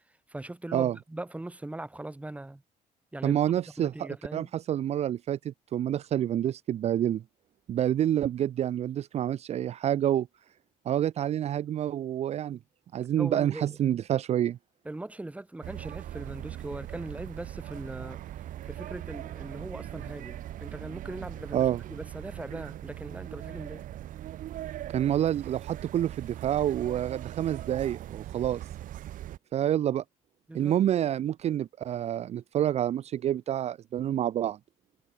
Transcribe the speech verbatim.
فشُفت اللي هو ب آه. بقى في نُص الملعب خلاص بقى أنا يعني طب ما هو الماتش نفس هياخد الح نتيجة الكلام فاهم؟ حصل المرّة اللي فاتت وأمّا دخّل ليفاندوفسكي اتبهدلنا، اتبهدلنا بجد يعني ليفاندوفسكي ما عملش أي حاجة و أهو جات علينا هجمة ويعني عايزين هو بقى ال ال نحسّن الدفاع شوية. الماتش اللي فات ما كانش العيب في ليفاندوفسكي، هو كان العيب بس في ال في فكرة ال إن هو أصلًا هاجم، أنت كان ممكن يلعب آه. ليفاندوفسكي بس دافع بقى، لكن لأ أنت بتهاجم ليه؟ كان والله لو حط كُلّه في الدفاع وده خمس دقايق وخلاص، فيالّا بقى. بالضبط. المهم ممكن نبقى نتفرّج على الماتش الجاي بتاع إسبانيول مع بعض.